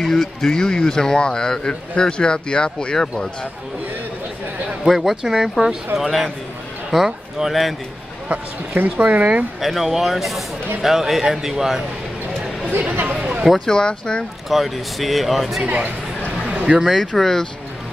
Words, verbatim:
you do you use and why? It appears you have the Apple earbuds. Apple, yeah. Wait, what's your name first? Norlandi. Huh? Norlandi. Can you spell your name? N O R L A N D Y. What's your last name? Carty, C A R T Y. Your major is?